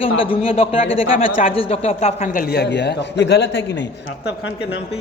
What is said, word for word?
उनका junior doctor आके देखा, मैं चार्जेस डॉक्टर आफ्ताब खान का लिया गया है, ये गलत है कि नहीं? आफ्ताब खान के नाम पे